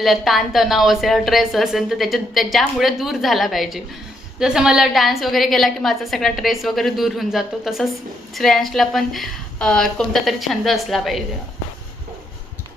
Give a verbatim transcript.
ताणतणाव असेल, ट्रेस असेल तर त्याच्या त्याच्यामुळे दूर झाला पाहिजे. जसं मला डान्स वगैरे केला की माझा सगळा ट्रेस वगैरे दूर होऊन जातो, तसंच श्रेयांशला पण कोणता तरी छंद असला पाहिजे.